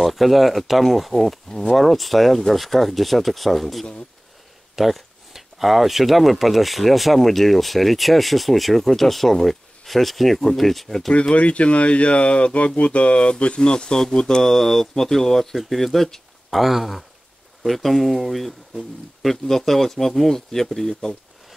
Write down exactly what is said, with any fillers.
Когда там у ворот стоят в горшках десяток саженцев. Да. Так. А сюда мы подошли, я сам удивился. Редчайший случай, вы какой-то особый. Шесть книг купить. Ну, это... Предварительно я два года, до семнадцатого года смотрел ваши передачи. А. Поэтому предоставилась возможность, я приехал.